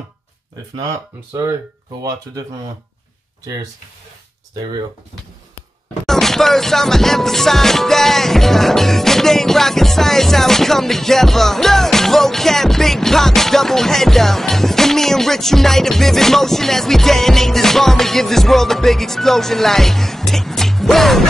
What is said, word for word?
If not, I'm sorry. Go watch a different one. Cheers. Stay real. First, I'ma emphasize that it ain't rocket science how it come together. Vocab, big pop, double header. And me and Rich unite a vivid motion as we detonate this bomb and give this world a big explosion like tick, tick, boom.